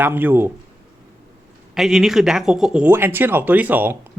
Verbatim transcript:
ตามอยู่ไอทีนี้คือดาร์คโคโค่โอ้โหแอนเชียนออกตัวที่สอง